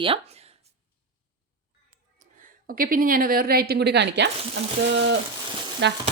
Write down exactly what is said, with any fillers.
ചെയ്യാം. ഓക്കെ, പിന്നെ ഞാൻ വേറൊരു ഐറ്റം കൂടി കാണിക്കാം. നമുക്ക്